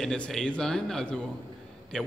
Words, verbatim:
N S A sein, also der